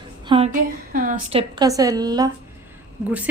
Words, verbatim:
ಹಾಗೆ ಸ್ಟೆಪ್ ಕಸ ಎಲ್ಲ ಗುಡಿಸಿ